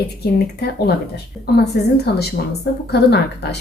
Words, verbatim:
etkinlikte olabilir. Ama sizin tanışmanızda bu kadın arkadaş